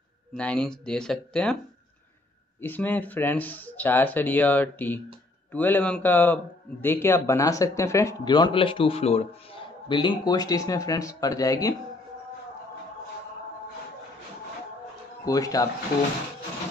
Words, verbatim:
Nine inch दे सकते हैं। इसमें फ्रेंड्स चार सरिया और टी ट्वेल्व एम एम का दे के आप बना सकते हैं friends. Ground plus two floor. Building cost इसमें फ्रेंड्स पड़ जाएगी, कॉस्ट आपको